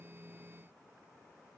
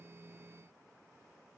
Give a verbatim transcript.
(no speech)